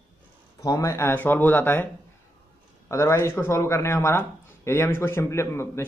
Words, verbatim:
Form में solve हो जाता है। अदरवाइज इसको सॉल्व करने में हमारा, यदि हम इसको सिंपली